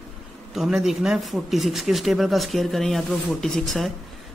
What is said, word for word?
तो हमने देखना है छियालीस किस टेबल का स्क्वायर करें, या तो छियालीस है